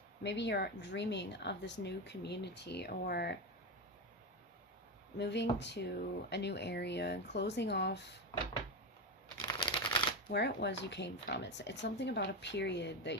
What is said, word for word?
Maybe you're dreaming of this new community, or moving to a new area and closing off where it was you came from. It's, it's something about a period that